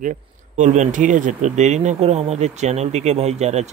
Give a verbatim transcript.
বলবেন। ঠিক আছে, তো দেরি না করে আমাদের চ্যানেলটিকে ভাই যারা